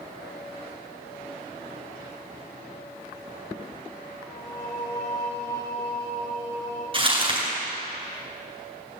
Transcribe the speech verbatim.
(no speech)